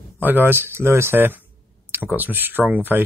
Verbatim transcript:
Hi guys, it's Lewis here. I've got some strong facial